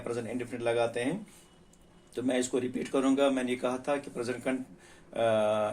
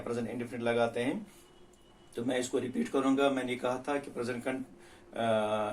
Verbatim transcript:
Present indefinite लगाते हैं। तो मैं इसको रिपीट करूंगा। मैंने कहा था कि प्रेजेंट